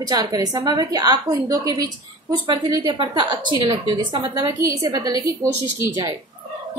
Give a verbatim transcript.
विचार करें। संभव है कि आपको हिंदुओं के बीच कुछ प्रचलित प्रथा अच्छी न लगती होगी, इसका मतलब है कि इसे बदलने की कोशिश की जाए।